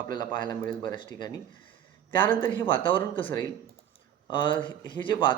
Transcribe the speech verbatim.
आपल्याला पाहायला मिळेल बऱ्याच ठिकाणी. त्यानंतर हे वातावरण कसं राहील, हे जे वातावरण